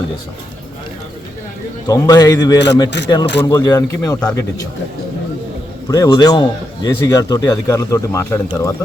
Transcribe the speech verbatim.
చేసాం. తొంభై ఐదు వేల మెట్రిక్ టన్నులు కొనుగోలు చేయడానికి మేము టార్గెట్ ఇచ్చాం. ఇప్పుడే ఉదయం జేసీ గారితో అధికారులతో మాట్లాడిన తర్వాత